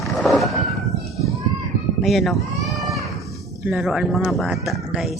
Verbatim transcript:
Ayan o. Laruan mga bata, guys.